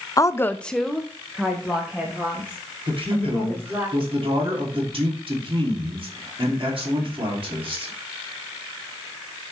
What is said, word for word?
I'll go too, cried Blockhead Hans. The pupil was the daughter of the Duc de Guines, an excellent flautist.